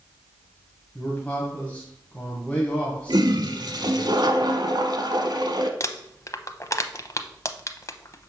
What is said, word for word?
Your papa's gone way off.